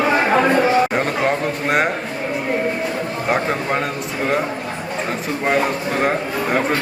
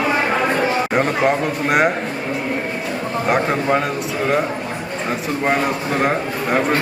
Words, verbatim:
ఏమైనా ప్రాబ్లమ్స్ ఉన్నాయా? డాక్టర్లు బాగానే చూస్తున్నారా? నర్సులు బాగానే వస్తున్నారా?